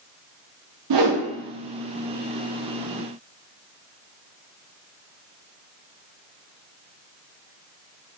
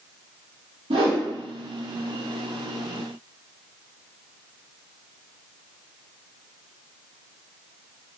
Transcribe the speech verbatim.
(no speech)